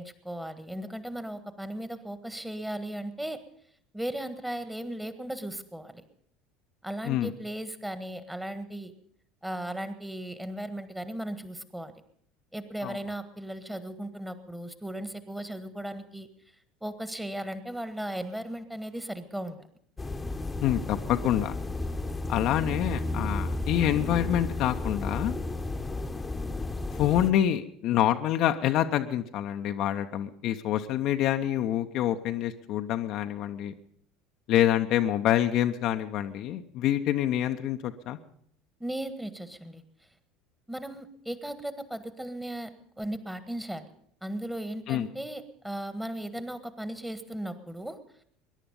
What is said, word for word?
నేర్చుకోవాలి. ఎందుకంటే మనం ఒక పని మీద ఫోకస్ చేయాలి అంటే వేరే అంతరాయాలు ఏమి లేకుండా చూసుకోవాలి. అలాంటి హ్మ్. ప్లేస్ కానీ, అలాంటి ఆహ్, అలాంటి ఎన్వైర్న్‌మెంట్ గాని మనం చూసుకోవాలి. ఎప్పుడు ఎవరైనా అవును. పిల్లలు చదువుకుంటున్నప్పుడు స్టూడెంట్స్ ఎక్కువగా చదువుకోవడానికి ఫోకస్ చేయాలంటే వాళ్ళ ఎన్వైర్న్‌మెంట్ అనేది సరిగ్గా ఉండాలి. హ్మ్. తప్పకుండా. అలానే ఆహ్, ఈ ఎన్వైర్న్‌మెంట్ కాకుండా ఫోన్‌ని నార్మల్‌గా ఎలా తగ్గించాలండి వాడటం? ఈ సోషల్ మీడియాని ఊకే ఓపెన్ జేసి చూడడం గానివ్వండి, లేదంటే మొబైల్ గేమ్స్ గానివ్వండి, వీటిని నియంత్రించొచ్చా? నియంత్రించొచ్చండి. మనం ఏకాగ్రత పద్ధతుల్ని కొన్ని పాటించాలి. అందులో హ్మ్. ఏంటంటే ఆహ్, మనం ఏదన్నా ఒక పని చేస్తున్నప్పుడు